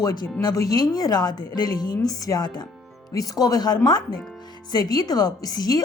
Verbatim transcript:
Потім на воєнні ради, релігійні свята. Військовий гарматник завідував усією